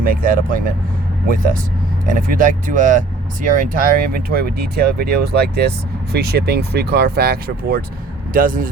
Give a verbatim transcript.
make that appointment with us. And if you'd like to uh, see our entire inventory with detailed videos like this, free shipping, free Carfax reports, dozens